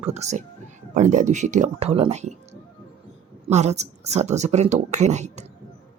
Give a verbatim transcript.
होत असे, पण त्या दिवशी तिला उठवलं नाही. महाराज सात वाजेपर्यंत उठले नाहीत.